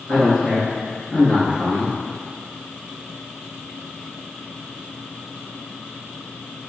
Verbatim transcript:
I don't care. I'm not funny.